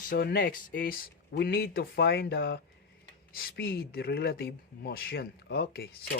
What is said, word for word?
So next is we need to find the speed relative motion. Okay, so